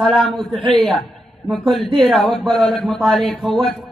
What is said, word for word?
سلام وتحية من كل ديرة، واقبلوا لك مطالب خوت.